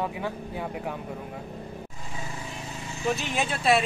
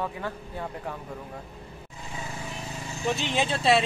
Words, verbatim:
आके ना यहाँ पे काम करूँगा। तो जी ये जो तहरीक